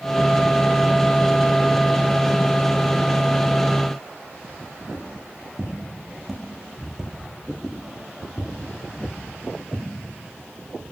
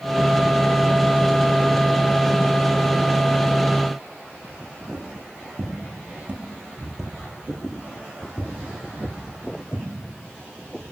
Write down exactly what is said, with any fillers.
(no speech)